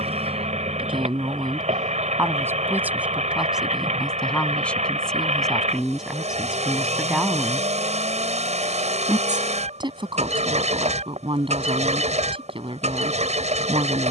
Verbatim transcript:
Again, Roland, out of his wits with perplexity as to how he should conceal his afternoon's absence from Mister Galloway. It's difficult to recollect what one does on any particular day, more than